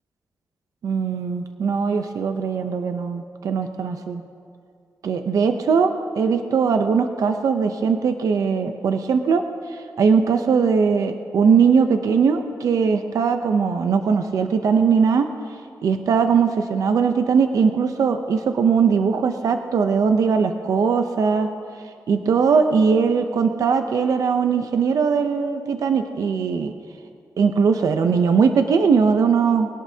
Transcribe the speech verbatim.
Mm, no, yo sigo creyendo que no, que no es tan así. Que, de hecho, he visto algunos casos de gente que, por ejemplo, hay un caso de un niño pequeño que estaba como, no conocía el Titanic ni nada, y estaba como obsesionado con el Titanic, e incluso hizo como un dibujo exacto de dónde iban las cosas y todo, y él contaba que él era un ingeniero del Titanic, y incluso era un niño muy pequeño, de unos